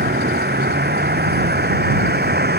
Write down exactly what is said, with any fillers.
(no speech)